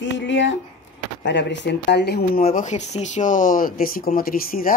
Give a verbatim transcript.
pastilla para presentarles un nuevo ejercicio de psicomotricidad.